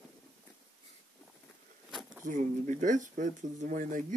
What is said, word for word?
Слушай, он забегает, спает возле моей ноги.